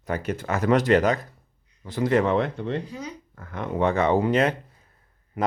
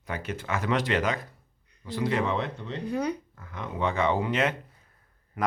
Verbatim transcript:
Takie, a ty masz dwie, tak? Bo są dwie małe, to były? Mhm. Aha, uwaga, a u mnie